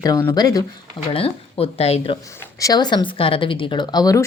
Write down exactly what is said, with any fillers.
ಚಿತ್ರವನ್ನು ಬರೆದು ಅವುಗಳನ್ನು ಓದ್ತಾ ಇದ್ದರು. ಶವ ಸಂಸ್ಕಾರದ ವಿಧಿಗಳು. ಅವರು